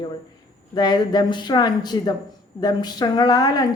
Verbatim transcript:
അതായത് ദംഷ്ട്രാഞ്ചിതം, ദംഷ്ട്രങ്ങളാൽ